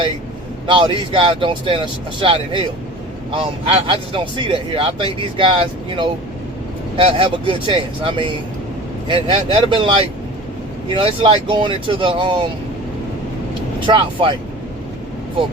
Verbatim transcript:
Like, no, these guys don't stand a, a shot in hell. Um, I, I just don't see that here. I think these guys, you know, have, have a good chance. I mean, and that, that'd have been like, you know, it's like going into the um, trout fight.